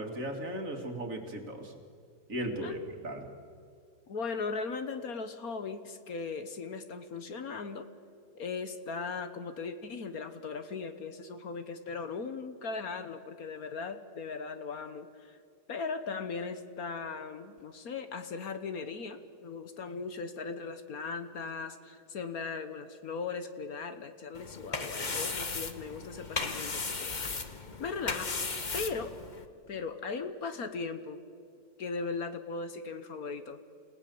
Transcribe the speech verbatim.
Lo que estoy haciendo es un hobby exitoso. ¿Y el tuyo, qué tal? Bueno, realmente entre los hobbies que sí me están funcionando está, como te dije, el de la fotografía, que ese es un hobby que espero nunca dejarlo, porque de verdad, de verdad lo amo. Pero también está, no sé, hacer jardinería. Me gusta mucho estar entre las plantas, sembrar algunas flores, cuidarlas, echarle su agua. Cosas, me gusta hacer pasatiempos. Me relaja. Pero, pero hay un pasatiempo que de verdad te puedo decir que es mi favorito.